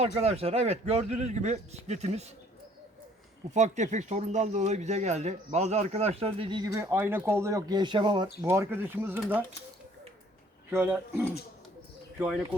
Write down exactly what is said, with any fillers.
Arkadaşlar evet gördüğünüz gibi bisikletimiz ufak tefek sorundan dolayı bize geldi. Bazı arkadaşlar dediği gibi ayna kolda yok, gevşeme var. Bu arkadaşımızın da şöyle şu ayna kol